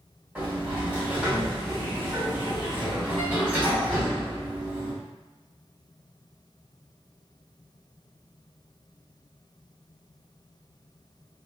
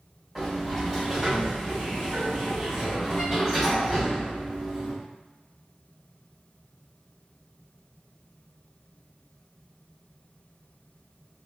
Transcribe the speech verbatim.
(no speech)